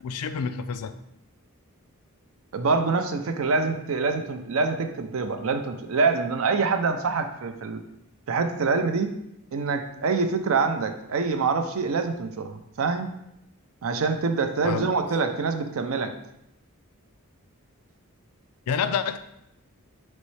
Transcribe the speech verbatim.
والشبه متنفذه برضه نفس الفكره. لازم ت... لازم ت... لازم تكتب بيبر، لازم ت... لازم اي حد ينصحك في في, ال... في حته العلم دي انك اي فكره عندك اي ما اعرفش شيء لازم تنشرها، فاهم؟ عشان تبدا تتعلم. زي ما قلت لك في ناس بتكملك. يعني ابدا